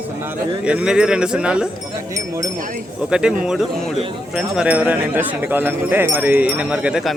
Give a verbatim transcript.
ఎనిమిది రెండు సున్నాలు ఒకటి మూడు మూడు ఫ్రెండ్స్. మరి ఎవరైనా ఇంట్రెస్ట్ ఉంది కావాలనుకుంటే మరి ఈ నెంబర్కి అయితే